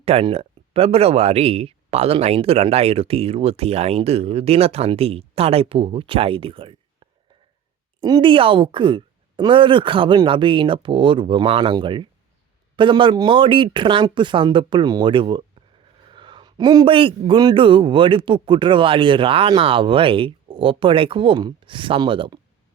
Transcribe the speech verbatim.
Captain பிப்ரவரி பதினைந்து ரெண்டாயிரத்தி இருபத்தி ஐந்து தினத்தந்தி தலைப்பு செய்திகள். இந்தியாவுக்கு அமெரிக்காவின் நவீன போர் விமானங்கள். பிரதமர் மோடி டிரம்ப் சந்திப்பில் முடிவு. மும்பை குண்டு வெடிப்பு குற்றவாளி ராணாவை ஒப்படைக்கவும் சம்மதம்.